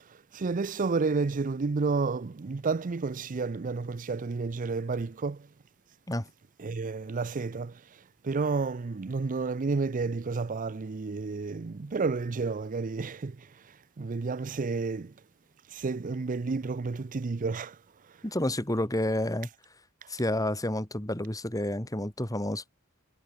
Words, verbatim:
Sì, adesso vorrei leggere un libro, in tanti mi consigliano, mi hanno consigliato di leggere Baricco, Ah, e La seta, però mm, non, non ho la minima idea di cosa parli, e- però lo leggerò, magari vediamo se, se è un bel libro come tutti dicono. sono sicuro che sia, sia molto bello, visto che è anche molto famoso.